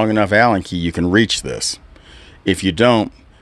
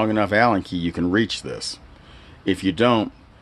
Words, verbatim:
long enough Allen key, you can reach this. If you don't,